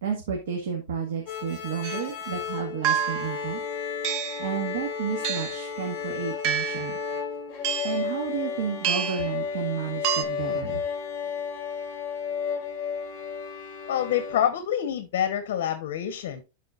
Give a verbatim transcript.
Transportation projects take longer but have lasting impact, and that mismatch can create tension. And how do you think government can manage that better? Well, they probably need better collaboration